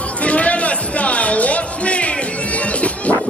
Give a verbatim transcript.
Gorilla style, watch me!